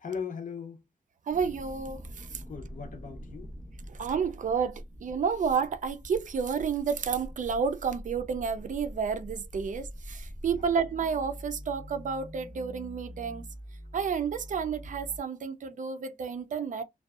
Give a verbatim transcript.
Hello, hello. How are you? Good. What about you? I'm good. You know what? I keep hearing the term cloud computing everywhere these days. People at my office talk about it during meetings. I understand it has something to do with the internet,